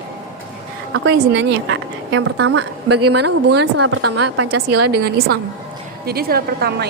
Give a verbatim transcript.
Aku izin nanya ya Kak. Yang pertama, bagaimana hubungan sila pertama Pancasila dengan Islam? Jadi sila pertama